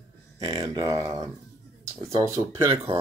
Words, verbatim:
And um, it's also Pentecost.